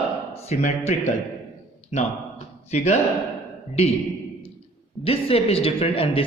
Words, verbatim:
symmetrical. Now figure D. This shape is different and this